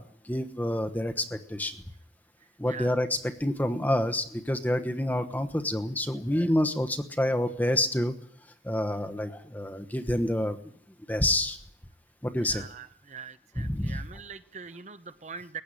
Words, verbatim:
give uh, their expectation, what they are expecting from us, because they are giving our comfort zone. So we must also try our best to uh, like uh, give them the best. What do you say? Yeah, yeah, exactly. I mean, like, uh, you know, the point that